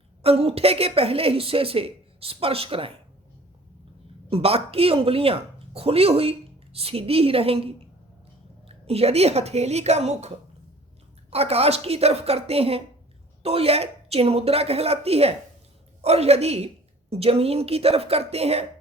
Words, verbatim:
अंगूठे के पहले हिस्से से स्पर्श कराएं। बाकी उंगलियां खुली हुई सीधी ही रहेंगी। यदि हथेली का मुख आकाश की तरफ करते हैं तो यह चिन्ह मुद्रा कहलाती है, और यदि जमीन की तरफ करते हैं